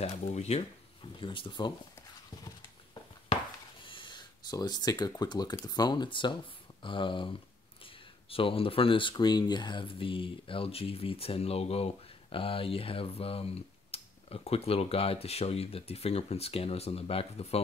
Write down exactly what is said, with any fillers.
tab over here. And here's the phone. So let's take a quick look at the phone itself. Um, so on the front of the screen, you have the L G V ten logo. Uh, you have um, a quick little guide to show you that the fingerprint scanner is on the back of the phone.